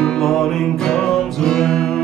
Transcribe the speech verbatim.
The morning comes around.